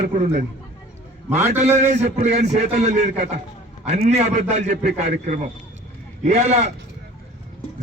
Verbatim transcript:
ఉన్నది. మాటల్లోనే చెప్పుడు కానీ చేతల్లో లేదు కథ. అన్ని అబద్ధాలు చెప్పే కార్యక్రమం. ఇవాళ